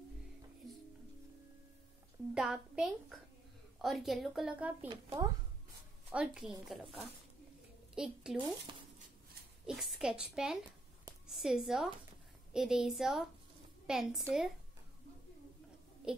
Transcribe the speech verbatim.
dark pink और yellow colour का paper और ग्रीन कलर का, एक ग्लू, एक sketch pen, scissor, eraser, pencil, एक